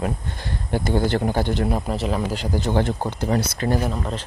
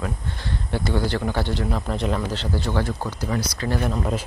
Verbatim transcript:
ব্যক্তিগত যে কোনো কাজের জন্য আপনারা চাইলে আমাদের সাথে যোগাযোগ করতে পারেন স্ক্রিনে দেওয়া নাম্বারে।